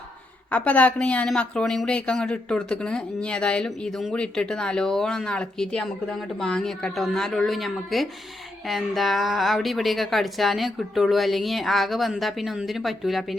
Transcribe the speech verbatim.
അപ്പോൾ അതാക്കണ ഞാൻ മക്രോണിയും കൂടി അതിലേക്ക് അങ്ങോട്ട് ഇട്ട് കൊടുത്തിക്കണ്. ഇനി ഏതായാലും ഇതും കൂടി ഇട്ടിട്ട് നല്ലോണം ഒന്ന് ഇളക്കിയിട്ട് നമുക്കിത് അങ്ങോട്ട് വാങ്ങി വെക്കട്ടോ. എന്നാലുള്ളൂ നമുക്ക് എന്താ അവിടെ ഇവിടെയൊക്കെ കടിച്ചാൽ കിട്ടുള്ളൂ. അല്ലെങ്കിൽ ആകെ വന്നാൽ പിന്നെ ഒന്നിനും പറ്റൂല. പിന്നെ